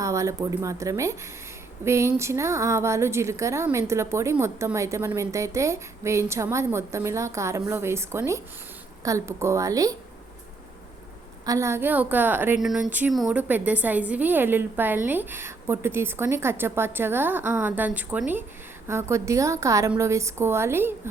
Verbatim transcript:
ఆవాల పొడి మాత్రమే. వేయించిన ఆవాలు, జీలకర్ర, మెంతుల పొడి మొత్తం అయితే మనం ఎంతైతే వేయించామో అది మొత్తం ఇలా కారంలో వేసుకొని కలుపుకోవాలి. అలాగే ఒక రెండు నుంచి మూడు పెద్ద సైజువి ఎల్లుల్లిపాయల్ని పొట్టు తీసుకొని కచ్చపచ్చగా దంచుకొని కొద్దిగా కారంలో వేసుకోవాలి.